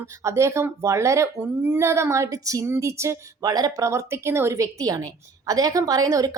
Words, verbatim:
അദ്ദേഹം വളരെ ഉന്നതമായിട്ട് ചിന്തിച്ച് വളരെ പ്രവർത്തിക്കുന്ന ഒരു വ്യക്തിയാണ്. അദ്ദേഹം പറയുന്ന ഒരു